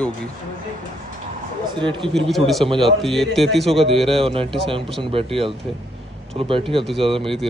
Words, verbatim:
होगी इस रेट की फिर भी थोड़ी समझ आती है। तैंतीस सौ का दे रहा है और ninety seven percent battery health है। चलो बैटरी हेल्थ ज़्यादा मेरी